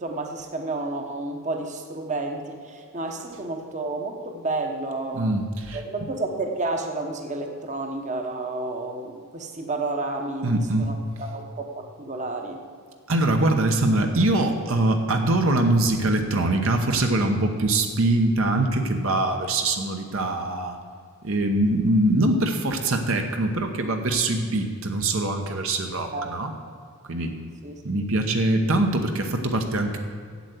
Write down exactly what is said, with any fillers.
insomma si scambiavano un po' di strumenti. No, è stato molto, molto bello. Mm. Non so se a te piace la musica elettronica o questi panorami Mm, che sono mm. un po' particolari. Allora, guarda Alessandra, io eh, adoro la musica elettronica, forse quella un po' più spinta, anche che va verso sonorità, ehm, non per forza techno, però che va verso i beat, non solo anche verso il rock, no? Quindi Sì, sì. mi piace tanto perché ha fatto parte anche